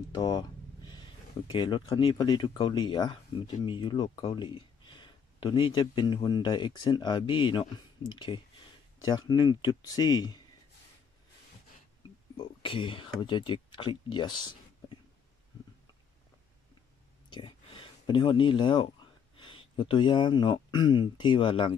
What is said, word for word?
ต่อโอเครถคันนี้ผลิตอยู่เกาหลีอ่ะมันจะมียุโรปเกาหลีตัวนี้จะเป็น Hyundai Accent อาร์ บี เนาะโอเคจาก หนึ่งจุดสี่ โอเคข้าพเจ้าจะคลิก yes โอเควันนี้ฮอดนี้แล้วยกตัวอย่างเนาะ ที่ว่าหลัง